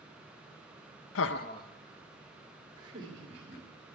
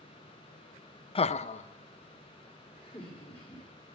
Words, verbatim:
(no speech)